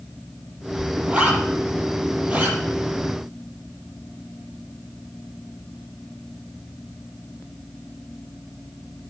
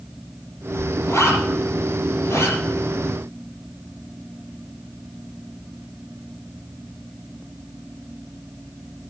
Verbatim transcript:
(no speech)